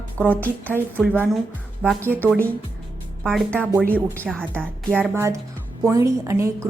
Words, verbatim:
ક્રોધિત થઈ ફૂલવાનું વાક્ય તોડી પાડતા બોલી ઉઠ્યા હતા. ત્યારબાદ પોયણી અને